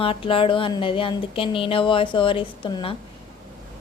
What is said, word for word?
మాట్లాడు అన్నది, అందుకే నేనే వాయిస్ ఓవర్ ఇస్తున్నా.